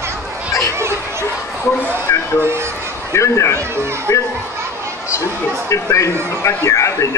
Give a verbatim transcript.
không đạt được nếu nhà thường biết sử dụng cái tên của tác giả thì